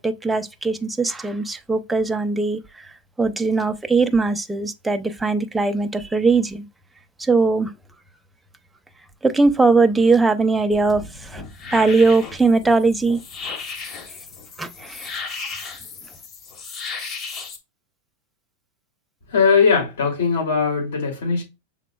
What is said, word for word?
Arctic classification systems focus on the origin of air masses that define the climate of a region. So, looking forward, do you have any idea of paleoclimatology? Uh, yeah, talking about the definition.